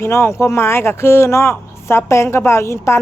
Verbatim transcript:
พี่น้องความหมายก็คือเนาะสาวแปงกับบ่าวอินปัน